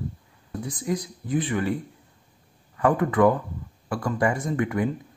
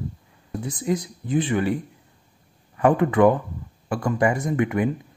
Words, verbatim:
This is usually how to draw a comparison between